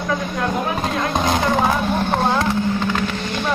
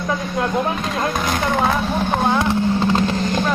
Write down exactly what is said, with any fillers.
ったんですが、ごばん手に入ってきたのは今度は今